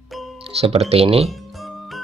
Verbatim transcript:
seperti ini.